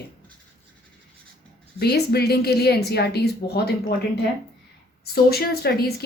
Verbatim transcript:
Base building के लिए NCERTs बहुत इंपॉर्टेंट है। Social studies